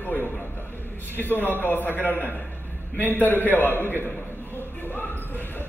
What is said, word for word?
行為を行った。色相の悪化は避けられない。メンタルケアは受けてもらう。